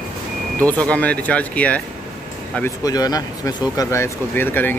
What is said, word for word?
दो सौ का मैंने रिचार्ज किया है। अब इसको जो है ना इसमें शो कर रहा है, इसको वेद करेंगे।